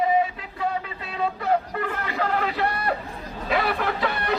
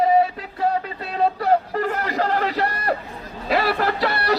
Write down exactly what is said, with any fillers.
বিক্ষোভ মিছিল পূর্ব সমাবেশে এই পর্যায়ে